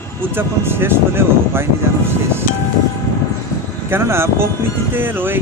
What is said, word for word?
উদযাপন শেষ হলেও হয়নি যেন শেষ, কেননা প্রকৃতিতে রয়ে